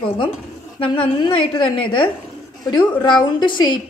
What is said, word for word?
പോകും. നമ്മൾ നന്നായിട്ട് തന്നെ ഇത് ഒരു റൗണ്ട് ഷേപ്പ്